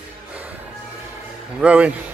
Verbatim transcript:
I'm rowing